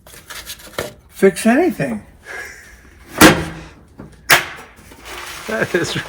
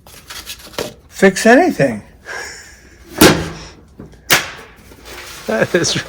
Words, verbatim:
fix anything. That is